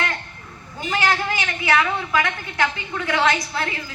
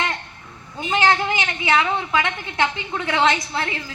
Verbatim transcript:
உண்மையாகவே எனக்கு யாரோ ஒரு படத்துக்கு டப்பிங் கொடுக்குற வாய்ஸ் மாதிரி இருந்துச்சு.